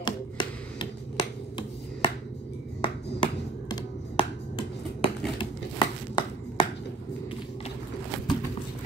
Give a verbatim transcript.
(no speech)